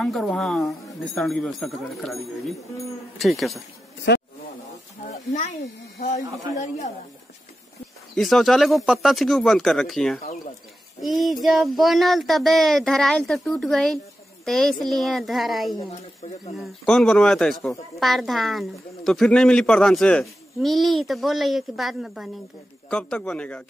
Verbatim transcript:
कर वहाँ निस्तारण की व्यवस्था करा दी जाएगी। ठीक है सर। सर नहीं, इस शौचालय को पत्ता से क्यों बंद कर रखी है? ये जब बनल तबे धराइल तो टूट गई, तो इसलिए धराई है। कौन बनवाया था इसको? प्रधान। तो फिर नहीं मिली प्रधान से? मिली तो बोल रही है कि बाद में बनेगा। कब तक बनेगा?